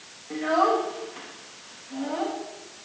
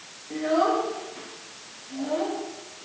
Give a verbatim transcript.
Hello? Hello?